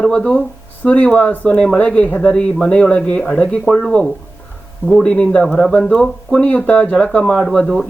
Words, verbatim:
ಬರುವುದು ಸುರಿಯುವ ಸೊನೆ ಮಳೆಗೆ ಹೆದರಿ ಮನೆಯೊಳಗೆ ಅಡಗಿಕೊಳ್ಳುವವು. ಗೂಡಿನಿಂದ ಹೊರಬಂದು ಕುಣಿಯುತ್ತಾ ಜಳಕ ಮಾಡುವುದು